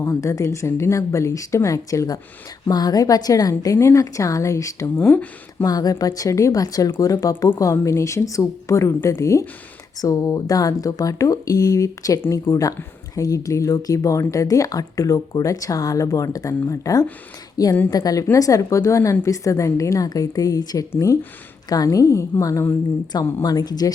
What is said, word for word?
బాగుందో తెలుసండి. నాకు భలే ఇష్టం యాక్చువల్గా. మాగాయ పచ్చడి అంటేనే నాకు చాలా ఇష్టము. మాగాయ పచ్చడి బచ్చల కూర పప్పు కాంబినేషన్ సూపర్ ఉంటుంది. సో దాంతోపాటు ఈ చట్నీ కూడా ఇడ్లీలోకి బాగుంటుంది, అట్టులోకి కూడా చాలా బాగుంటుంది అనమాట. ఎంత కలిపినా సరిపోదు అని అనిపిస్తుందండి నాకైతే ఈ చట్నీ. కానీ మనం మనకి జస్ట్